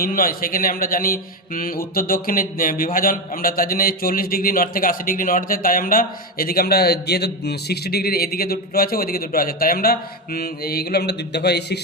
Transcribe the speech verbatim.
নির্ণয়, সেখানে আমরা জানি উত্তর দক্ষিণের বিভাজন, আমরা তার জন্য চল্লিশ ডিগ্রি নর্থ থেকে আশি ডিগ্রি নর্থে, তাই আমরা এদিকে আমরা যেহেতু সিক্সটি ডিগ্রির এদিকে দুটো আছে ওইদিকে দুটো আছে, তাই আমরা এইগুলো আমরা দেখো এই সিক্সটি